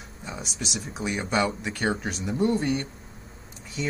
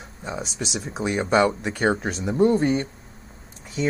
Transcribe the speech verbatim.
uh, specifically about the characters in the movie. Here